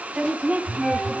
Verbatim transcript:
There was less water.